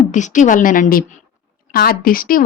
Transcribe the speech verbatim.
దిష్టి వల్లనేనండి. ఆ దిష్టి